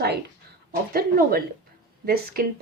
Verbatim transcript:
side of the lower lip. Their skin